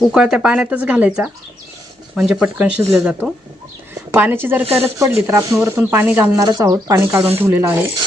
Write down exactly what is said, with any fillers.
उकळत्या पाण्यातच घालायचा, म्हणजे पटकन शिजले जातो. पाण्याची जर गरज पडली तर आपण वरतून पाणी घालणारच आहोत, पाणी काढून ठेवलेलं आहे.